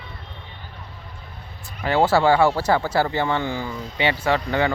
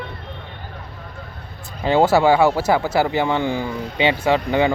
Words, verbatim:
અહીંયા ઓછા ભાવે હાવ પચાસ પચાસ રૂપિયામાં પેન્ટ શર્ટ નવ્યાણું